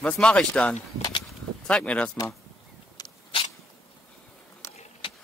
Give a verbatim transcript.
Was mache ich dann? Zeig mir das mal.